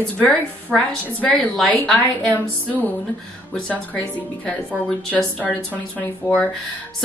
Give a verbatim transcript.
It's very fresh, it's very light. I am soon, which sounds crazy because before we just started twenty twenty-four, so